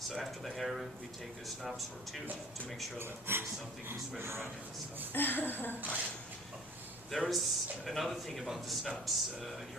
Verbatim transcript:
So after the heroin, we take a schnapps or two to make sure that there is something to swim around in and stuff. There is another thing about the schnapps. Uh, you